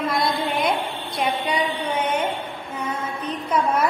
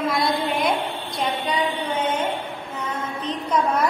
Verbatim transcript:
हमारा जो है चैप्टर जो है तीर्थ का भाग